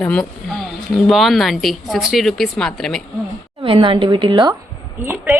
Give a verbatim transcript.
బాగుంది aunty, sixty rupees మాత్రమే. ఏందంటే వీటిల్లో ఈ